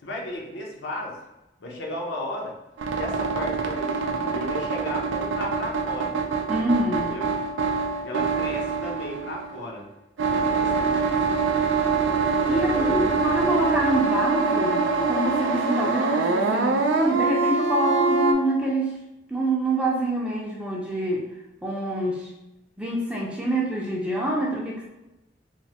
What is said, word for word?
Você vai ver que nesse vaso vai chegar uma hora que essa parte ele vai chegar lá para fora. Uhum. Entendeu? Ela cresce também para fora. E assim, para colocar no vaso, quando você precisar, de repente eu coloco naqueles, num, num vasinho mesmo de uns vinte centímetros de diâmetro, que